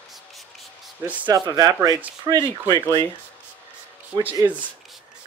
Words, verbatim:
This stuff evaporates pretty quickly, which is